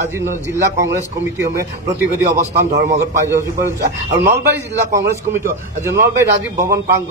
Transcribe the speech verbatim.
আজি জিলা কংগ্রেস কমিটি হমে প্রতিবেদী অবস্থান ধর্মঘট পাই যাচ্ছে আর নলবাড়ী জিলা কংগ্রেস কমিটি আজি নলবাড়ী রাজীব ভবন